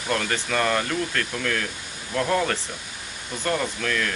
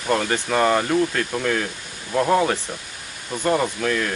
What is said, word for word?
Десь на лютий то ми вагалися, то зараз ми